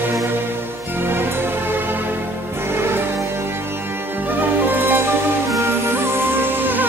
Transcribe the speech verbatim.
(no speech)